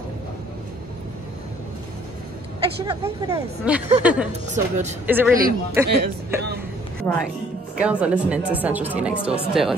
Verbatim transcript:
I should not pay for this. So good. Is it really? Mm, it is. Right. Girls are listening to Central C Next Door still.